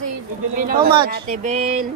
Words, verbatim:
How much? Ate Bel.